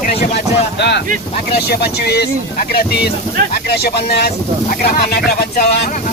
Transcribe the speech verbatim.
अकराशे पाच, अकराशे पंचवीस, अकरा तीस, अकराशे पन्नास, अकरा पन्नास, अकरा पंचावन्न.